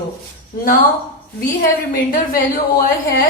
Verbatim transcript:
Now we have remainder value over here